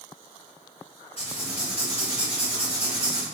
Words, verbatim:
(no speech)